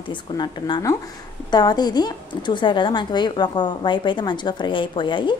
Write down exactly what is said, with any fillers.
తీసుకున్నట్టున్నాను. తర్వాత ఇది చూసారు కదా, మనకి ఒక వైపు అయితే మంచిగా ఫ్రై అయిపోయాయి.